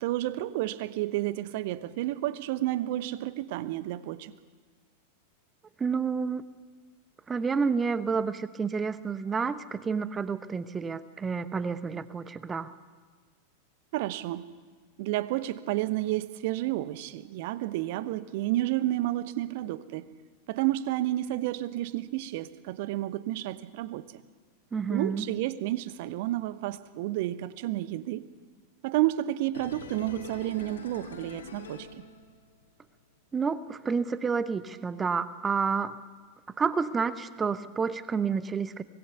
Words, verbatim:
Ты уже пробуешь какие-то из этих советов или хочешь узнать больше про питание для почек? Ну, наверно, мне было бы всё-таки интересно узнать, какие именно продукты интерес э, полезны для почек, да. Хорошо. Для почек полезно есть свежие овощи, ягоды, яблоки и нежирные молочные продукты, потому что они не содержат лишних веществ, которые могут мешать их работе. Лучше Мгм. есть меньше соленого, фастфуда и копченой еды, потому что такие продукты могут со временем плохо влиять на почки. Ну, в принципе, логично, да. А, а как узнать, что с почками начались ка